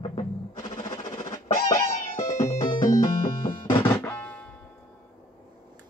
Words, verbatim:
(no speech)